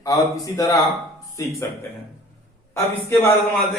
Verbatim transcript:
और इसी तरह आप सीख सकते हैं। अब इसके बाद हम आते